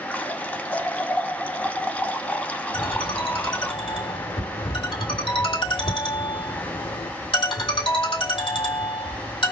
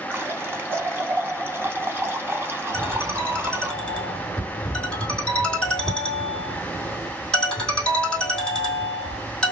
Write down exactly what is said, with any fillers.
(no speech)